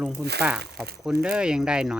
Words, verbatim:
ลุงคุณป้าขอบคุณเด้อยังได้หน่อย